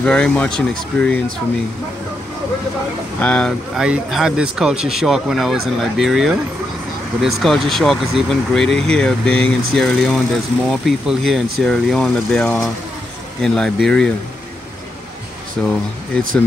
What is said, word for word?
Very much an experience for me. Uh, I had this culture shock when I was in Liberia, but this culture shock is even greater here, being in Sierra Leone. There's more people here in Sierra Leone than there are in Liberia. So it's amazing.